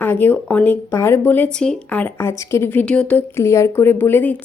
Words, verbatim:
আগেও অনেকবার বলেছি আর আজকের ভিডিও তো ক্লিয়ার করে বলে দিচ্ছি